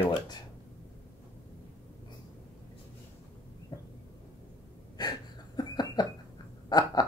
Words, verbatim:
It.